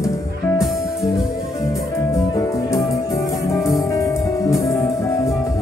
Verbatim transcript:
(no speech)